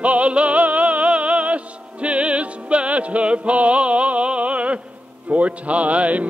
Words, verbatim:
Alas, 'tis better far, for time